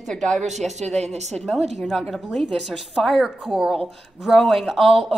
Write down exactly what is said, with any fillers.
They're divers yesterday, and they said, Melody, you're not going to believe this. There's fire coral growing all over.